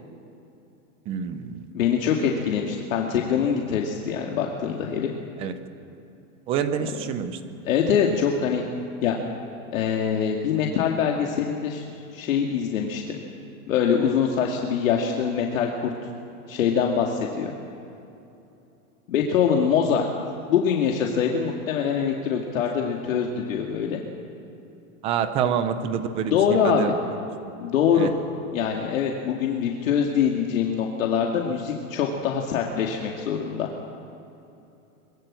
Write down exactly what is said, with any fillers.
Hımm. Beni çok etkilemişti. Pentagon'un gitaristi yani baktığında herif. Evet. O yönden hiç düşünmemiştim. Evet, evet, çok, hani, ya, eee, bir metal belgeselinde ş şeyi izlemiştim. Böyle uzun saçlı bir yaşlı metal kurt şeyden bahsediyor. Beethoven, Mozart bugün yaşasaydı muhtemelen elektro gitarda virtüözdü diyor böyle. A, tamam hatırladım böyle bir Doğru şeyi ben de abi. okumuştum. Evet. Doğru. Yani evet, bugün virtüöz diyebileceğim noktalarda müzik çok daha sertleşmek zorunda.